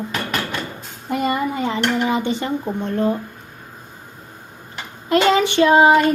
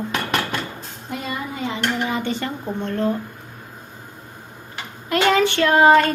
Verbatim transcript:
Ayan, hayaan muna natin siyang kumulo. Ayan siya.